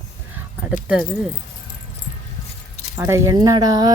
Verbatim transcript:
அடுத்தது அட என்னடா